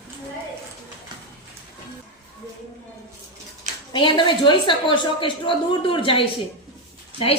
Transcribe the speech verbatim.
અહીંયા તમે જોઈ શકો છો કે સ્ટ્રો દૂર દૂર જાય છે જાય